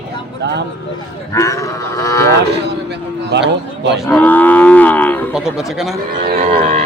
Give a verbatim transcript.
দাম দশ বারো দশ বারো। কত বেচে কেনা?